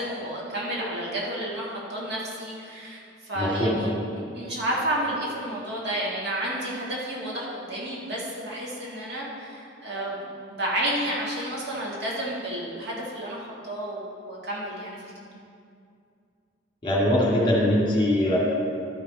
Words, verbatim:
وأكمّل على الجدول اللي أنا حاطاه لنفسي، مفهوم فيعني طبعًا. مش عارفة أعمل إيه في الموضوع ده، يعني أنا عندي هدفي واضح قدّامي، بس باحس إن أنا آآ باعاني عشان مثلًا ألتزم بالهدف اللي أنا حاطاه وأكمّل يعني في التمرين. يعني واضح جدًا إن أنتِ